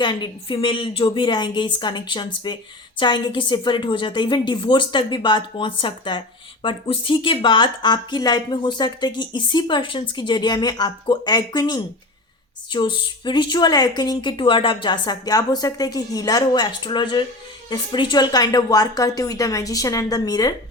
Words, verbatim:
Candidate female जो भी रहेंगे इस कनेक्शंस पे चाहेंगे कि सेपरेट हो जाता है, इवन डिवोर्स तक भी बात पहुंच सकता है। बट उसी के बाद आपकी लाइफ में हो सकता है कि इसी पर्सन्स के जरिए में आपको एवेकनिंग, जो स्पिरिचुअल एवेकनिंग के टुवर्ड आप जा सकते हैं। आप हो सकते हैं कि हीलर हो, एस्ट्रोलॉजर या स्पिरिचुअल काइंड ऑफ वर्क करते हो with the magician and the mirror.